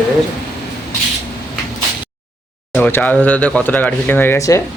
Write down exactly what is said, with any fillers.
দেখো চার হাজার কতটা গাড়ি ফিটিং হয়ে গেছে।